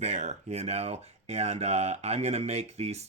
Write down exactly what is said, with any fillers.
there, you know, and uh, I'm going to make these